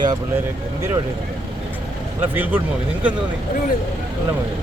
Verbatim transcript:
പിള്ളേർ എന്തിനു വേണ്ടി നല്ല ഫീൽ ഗുഡ് മൂവി. നിങ്ങൾക്ക് എന്ത് തോന്നി? നല്ല മൂവി.